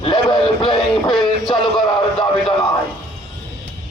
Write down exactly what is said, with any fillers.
Level playing field চালু করার দাবি জানাই।